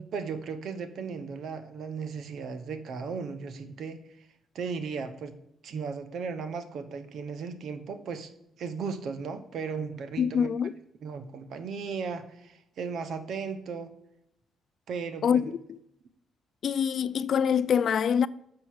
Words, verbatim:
Pues yo creo que es dependiendo la, las necesidades de cada uno. Yo sí te, te diría, pues si vas a tener una mascota y tienes el tiempo, pues es gustos, ¿no? Pero un perrito me Ujú. parece mejor compañía, es más atento, pero pues Oye, y, y con el tema de la